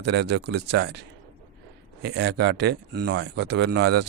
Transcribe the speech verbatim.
তিন যোগ করলে চার, এই এক আটে নয়, কত হবে নয় হাজার